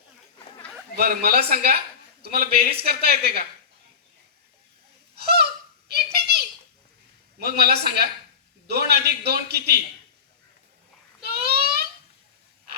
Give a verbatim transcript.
बर मला सांगा, तुम्हाला बेरीज करता येते का? हो येते की. मग मला सांगा, दोन अधिक दोन किती?